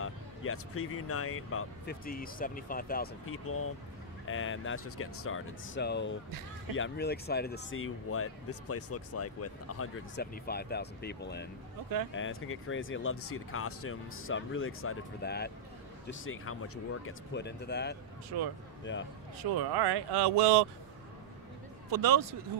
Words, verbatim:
Uh, yeah, it's preview night, about fifty, seventy-five thousand people, and that's just getting started. So yeah, I'm really excited to see what this place looks like with one hundred seventy-five thousand people in. Okay. And it's gonna get crazy. I love to see the costumes, so I'm really excited for that. Just seeing how much work gets put into that. Sure. Yeah. Sure. All right. Uh, well, for those who